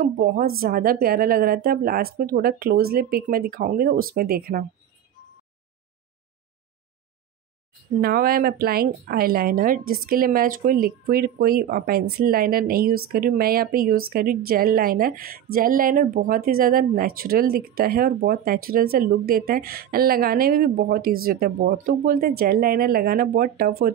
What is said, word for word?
बहुत ज़्यादा प्यारा लग रहा था। अब लास्ट में थोड़ा क्लोजली पिक मैं दिखाऊंगी तो उसमें देखना। Now I am applying eyeliner, जिसके लिए मैं आज कोई लिक्विड कोई पेंसिल लाइनर नहीं यूज़ कर रही हूँ। मैं यहाँ पे यूज़ कर रही हूँ जेल लाइनर। जेल लाइनर बहुत ही ज़्यादा नेचुरल दिखता है और बहुत नेचुरल से लुक देता है एंड लगाने में भी बहुत ईजी होता है। बहुत लोग बोलते हैं जेल लाइनर लगाना बहुत टफ होता है,